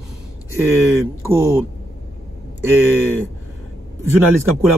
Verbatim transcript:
et, ko, et, journaliste qui a collaboré